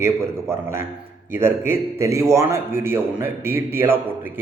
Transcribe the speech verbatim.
Gap இருக்குது பாருங்களேன். இதற்கு தெளிவான வீடியோ ஒன்று டீட்டெயிலாக போட்டிருக்கேன்.